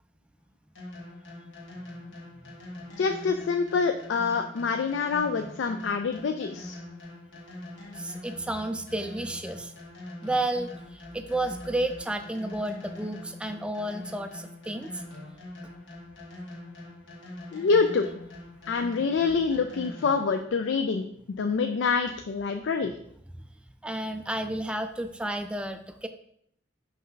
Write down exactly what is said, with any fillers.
Just a simple uh, marinara with some added veggies. It sounds delicious. Well, it was great chatting about the books and all sorts of things. You too. I'm really looking forward to reading The Midnight Library. And I will have to try the